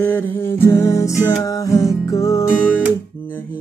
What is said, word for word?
तेरे जैसा है कोई नहीं।